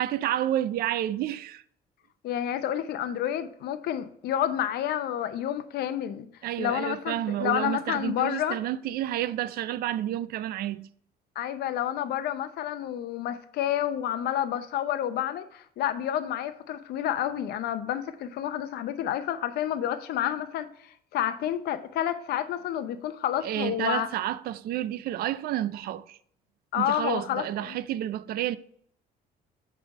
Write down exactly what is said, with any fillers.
هتتعودي عادي. يعني عايزة أقول لِك الأندرويد ممكن يقعد معايا يوم كامل، أيوه، لو أنا أيوه مثلًا ف فاهمة، لو ولو أنا ما مثلًا استخدمتيهوش برّه استخدام تقيل هيفضل شغال بعد اليوم كمان عادي. أيوه، لو أنا برّه مثلًا وماسكاه وعمّالة باصوّر وباعمل، لأ بيقعد معايا فترة طويلة أوي. أنا بامسك تليفون واحدة صاحبتي الأيفون حرفيًا ما بيقعدش معاها مثلًا ساعتين ت تلات ساعات مثلًا وبيكون خلاص آآ تلات هو ساعات تصوير دي في الأيفون انتحار، أنتِ آه، هو خلاص خلاص ض ضحيتِ بالبطارية ال